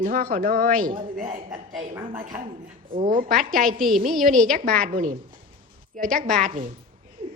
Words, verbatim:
ห่อข้าวน้อยโอ้ยปัดใจมามาคันโอ้ปัดใจตีมีอยู่นี่จักบาทบ่นี่เกี่ยวจักบาทนี่